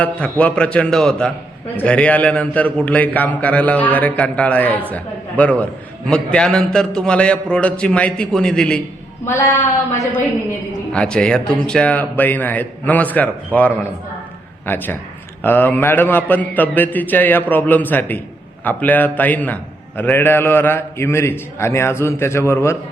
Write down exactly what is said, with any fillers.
थकवा प्रचंड होता, घरी आल्यानंतर कुठलंही काम करायला वगैरे कंटाळा यायचा, बरोबर. मग त्यानंतर तुम्हाला या प्रोडक्टची माहिती कोणी दिली? मला माझ्या बहिणीने दिली. अच्छा, ह्या तुमच्या बहीण आहेत. नमस्कार पवार मॅडम. अच्छा मॅडम, आपण तब्येतीच्या या प्रॉब्लेमसाठी आपल्या ताईंना रेड ॲलोवेरा, इमेरिच आणि अजून त्याच्याबरोबर